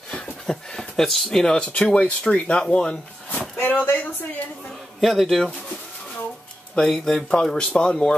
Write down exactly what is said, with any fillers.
It's, you know, it's a two-way street, not one. Pero they don't say anything. Yeah, they do. No. They, they probably respond more.